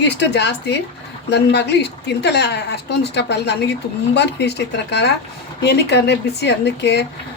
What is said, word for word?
ಇಷ್ಟ ಜಾಸ್ತಿ. ನನ್ನ ಮಗಳು ಇಷ್ಟು ತಿಂತಾಳೆ, ಅಷ್ಟೊಂದು ಇಷ್ಟಪಡಲ್ಲ. ನನಗೆ ತುಂಬಾ ಇಷ್ಟ ಈ ಥರ ಖಾರ. ಏನಕ್ಕೆ ಅಂದರೆ ಬಿಸಿ ಅನ್ನಕ್ಕೆ